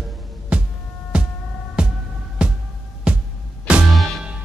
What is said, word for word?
(no speech)